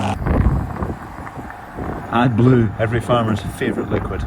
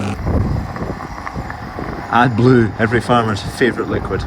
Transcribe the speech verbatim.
AdBlue, every farmer's favourite liquid.